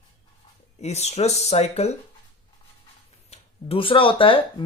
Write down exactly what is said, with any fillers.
estrous cycle। दूसरा होता है